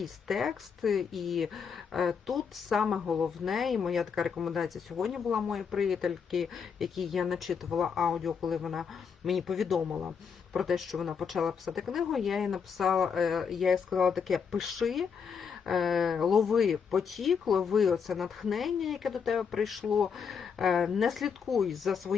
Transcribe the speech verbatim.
якийсь текст, і тут саме головне, і моя така рекомендація сьогодні була моєї приятельки, якій я начитувала аудіо, коли вона мені повідомила про те, що вона почала писати книгу, я їй написала, я їй сказала таке: пиши, лови потік, лови оце натхнення, яке до тебе прийшло, не слідкуй за своїм